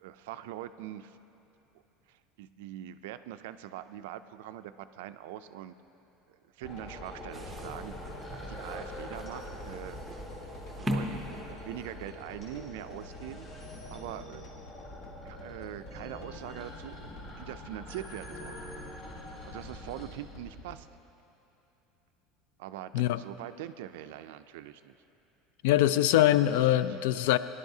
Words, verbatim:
äh, Fachleuten, die, die werten das ganze, die Wahlprogramme der Parteien aus und finden dann Schwachstellen und sagen, die AfD da macht, äh, wollen weniger Geld einnehmen, mehr ausgeben, aber äh, keine Aussage dazu, wie das finanziert werden soll. Also dass das vorne und hinten nicht passt. Aber ja. So weit denkt der Wähler natürlich nicht. Ja, das ist ein, äh, das ist ein